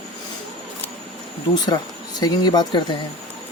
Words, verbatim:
दूसरा सेकंड की बात करते हैं